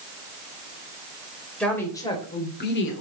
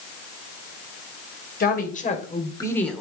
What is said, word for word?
Johnny Chuck obediently